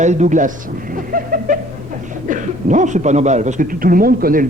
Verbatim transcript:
Douglas. Non, c'est pas normal, parce que tout, tout le monde connaît le